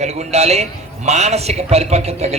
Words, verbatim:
కలిగి ఉండాలి, మానసిక పరిపక్వత